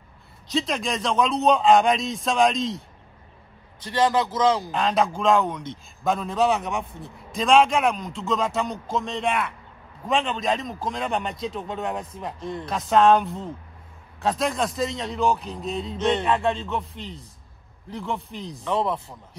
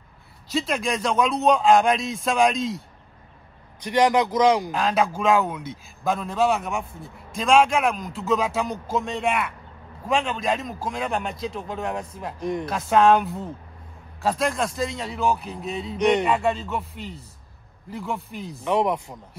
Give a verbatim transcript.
kitegeeza waliwo abaliisa bali kiri underground underground bano ne baba nga bafunye tebaagala muntu gwe batamukomera kubanga buli ali mukomera bamachete okubali babasiba mm. kasanvu kasiteka kasiteri nya liroking eri bekaga legal fees legal fees nabo bafuna